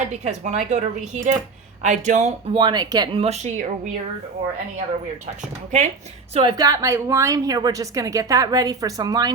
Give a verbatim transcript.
because when I go to reheat it, I don't want it getting mushy or weird or any other weird texture, okay? So I've got my lime here. We're just gonna get that ready for some lime